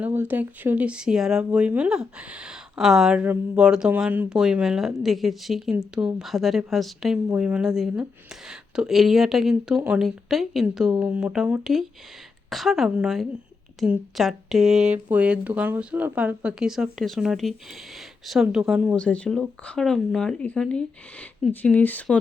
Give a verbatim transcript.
বলতে অ্যাকচুয়ালি সিয়ারা বইমেলা আর বর্ধমান বইমেলা দেখেছি, কিন্তু ভাতারে ফার্স্ট টাইম বইমেলা দেখলাম। তো এরিয়াটা কিন্তু অনেকটাই, কিন্তু মোটামুটি খারাপ নয়। তিন চারটে বইয়ের দোকান বসেছিলো, আর বাকি সব স্টেশনারি সব দোকান বসেছিলো, খারাপ না। আর এখানে জিনিসপত্র